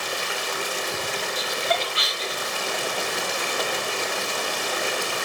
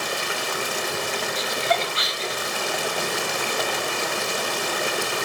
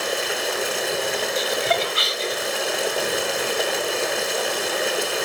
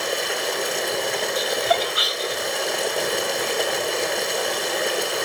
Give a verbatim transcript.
(no speech)